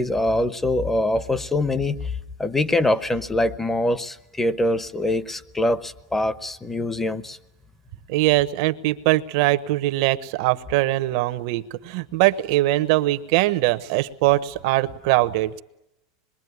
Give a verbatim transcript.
is also uh, offers so many uh, weekend options like malls, theaters, lakes, clubs, parks, museums. Yes, and people try to relax after a long week, but even the weekend uh, spots are crowded.